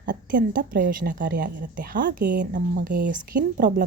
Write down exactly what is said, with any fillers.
ಅತ್ಯಂತ ಪ್ರಯೋಜನಕಾರಿಯಾಗಿರುತ್ತೆ. ಹಾಗೆ ನಮಗೆ ಸ್ಕಿನ್ ಪ್ರಾಬ್ಲಮ್